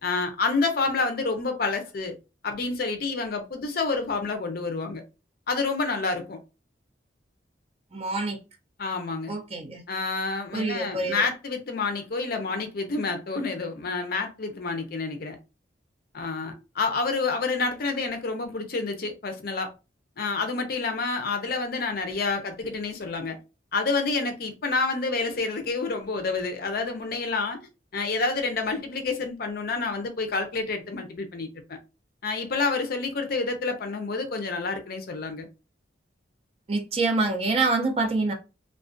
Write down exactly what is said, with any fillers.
அ அந்த ஃபார்முலா வந்து ரொம்ப பழசு அப்படின்னு சொல்லிட்டு இவங்க புதுசா ஒரு ஃபார்முலா கொண்டு வருவாங்க. அது ரொம்ப நல்லா இருக்கும். மானிக். ஆமாங்க. ஓகேங்க. ஆ என்ன புரியுது, புரியுது. மேத் வித் மாணிக்கோ, இல்ல மாணிக் வித் மேத்தோன்னு ஏதோ மே மேத் வித் மாணிக்ன்னு நெனைக்கிறேன். ஆ அ அவரு அவரு நடத்துனது எனக்கு ரொம்ப புடிச்சிருந்துச்சு பர்சனலா. அ அது மட்டும் இல்லாம, அதுல வந்து நான் நெறையா கத்துக்கிட்டேனே சொல்லாங்க. அது வந்து எனக்கு இப்ப நான் வந்து வேலை செய்றதுக்கே ரொம்ப உதவுது. அதாவது முன்னையெல்லாம் அ ஏதாவது ரெண்டு மல்டிப்ளிகேஷன் பண்ணணும்னா, நான் வந்து போய் கால்குலேட்டர் எடுத்து மல்டிபிள் பண்ணிட்டு இருப்பேன். அ இப்பலாம் அவரு சொல்லிக் குடுத்த விதத்துல பண்ணும்போது கொஞ்சம் நல்லா இருக்குன்னே சொல்லாங்க. நிச்சயமாங்க. ஏன்னா வந்து பார்த்தீங்கன்னா